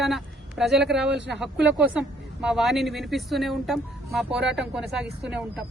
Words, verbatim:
ప్రజలకు రావాల్సిన హక్కుల కోసం మా వాణిని వినిపిస్తూనే ఉంటాం, మా పోరాటం కొనసాగిస్తూనే ఉంటాం.